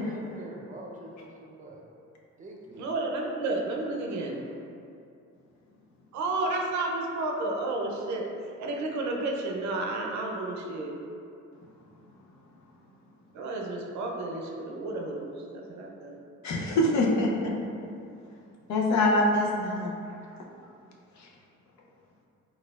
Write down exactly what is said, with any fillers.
Thank you very much. This is fun. Thank you. Oh, let me look. Let me look again. Oh, that's not Miss Parker. Oh shit! I didn't click on the picture. No, I, I don't know who she is. I thought it was Miss Parker and shit with the water hose. That's what I thought. That's all I missed.